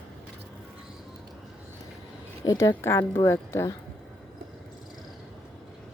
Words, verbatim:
এটা কাটবো একটা।